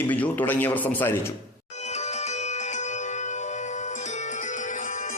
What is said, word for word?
ബിജു തുടങ്ങിയവർ സംസാരിച്ചു.